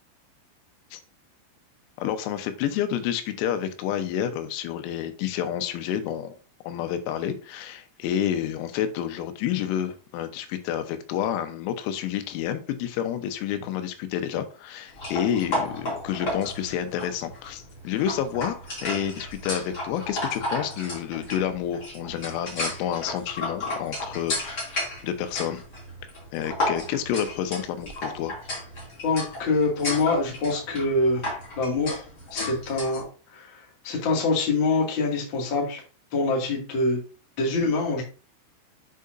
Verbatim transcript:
Alors, ça m'a fait plaisir de discuter avec toi hier euh, sur les différents sujets dont on avait parlé. Et euh, en fait, aujourd'hui, je veux euh, discuter avec toi un autre sujet qui est un peu différent des sujets qu'on a discutés déjà et euh, que je pense que c'est intéressant. Je veux savoir et discuter avec toi, qu'est-ce que tu penses de, de, de l'amour en général, en tant un sentiment entre deux personnes? Euh, que- Qu'est-ce que représente l'amour pour toi? Donc, euh, pour moi, je pense que l'amour, c'est un, c'est un sentiment qui est indispensable dans la vie de, des humains